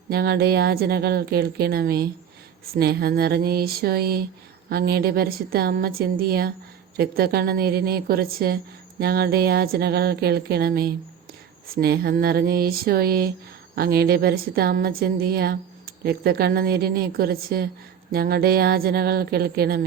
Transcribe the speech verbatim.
ഞങ്ങളുടെ യാചനകൾ കേൾക്കണമേ. സ്നേഹം നിറഞ്ഞ ഈശോയെ, അങ്ങയുടെ പരിശുദ്ധ അമ്മ ചിന്തിയ രക്തക്കണ്ണുനീരിനെക്കുറിച്ച് ഞങ്ങളുടെ യാചനകൾ കേൾക്കണമേ. സ്നേഹം നിറഞ്ഞ ഈശോയെ, അങ്ങയുടെ പരിശുദ്ധ അമ്മ ചിന്തിയ രക്തക്കണ്ണുനീരിനെക്കുറിച്ച് ഞങ്ങളുടെ യാചനകൾ കേൾക്കണമേ.